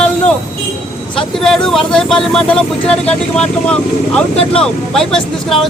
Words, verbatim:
సత్తివేడు వరదైపల్లి మండలం బుచ్చిరెడ్డి గడ్డికి మాత్రం అవుట్లెట్లో పైపేసి తీసుకురావడం